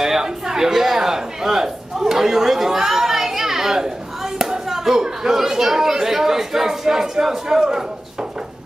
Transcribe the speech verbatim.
Yeah. Yeah. yeah. All right. Are you ready? Oh my God. All right. Go. Go. Go. Go. Go. Go. Go. Go. Go.